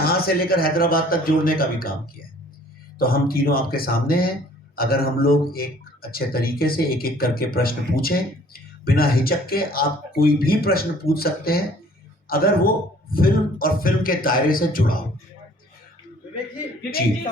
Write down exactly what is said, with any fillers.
यहाँ से लेकर हैदराबाद तक जोड़ने का भी काम किया है। तो हम तीनों आपके सामने हैं। अगर हम लोग एक अच्छे तरीके से एक एक करके प्रश्न पूछें, बिना हिचक के आप कोई भी प्रश्न पूछ सकते हैं, अगर वो फिल्म और फिल्म के दायरे से जुड़ा हो। जी।